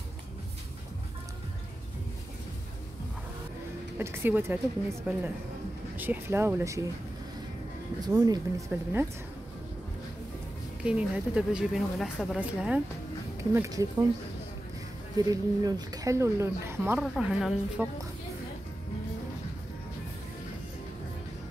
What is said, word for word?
هاد الكسيوات هادو بالنسبه لشي حفله ولا شي زوينين بالنسبه للبنات. كاينين هادو دابا جايبينهم على حساب راس العام كما قلت لكم. ديري اللون الكحل واللون الاحمر هنا الفوق